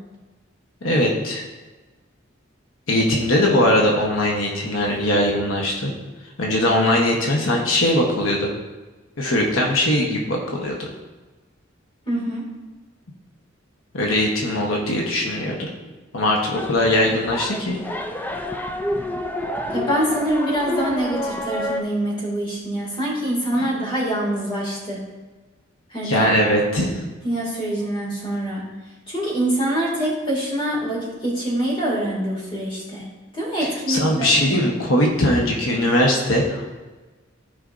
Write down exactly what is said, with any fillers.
Evet. Eğitimde de bu arada online eğitimler yaygınlaştı. Önceden online eğitime sanki şey bakılıyordu. Üfürükten bir şey gibi bakılıyordu. Hı hı. Öyle eğitim mi olur diye düşünülüyordu. Ama artık o kadar yaygınlaştı ki. Ya ben sanırım biraz daha negatif tarafındayım Mete bu işin ya. Sanki insanlar daha yalnızlaştı. Yani Hani evet. dünya sürecinden sonra. Çünkü insanlar tek başına vakit geçirmeyi de öğrendi bu süreçte. Değil mi? Sana bir Etkinlikler. şey diyeyim mi? Covid'den önceki üniversite